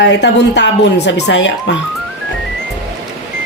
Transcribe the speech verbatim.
Ay, tabon-tabon sa Bisaya pa.